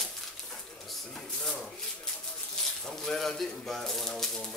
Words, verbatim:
I see it now. I'm glad I didn't buy it when I was going to buy it.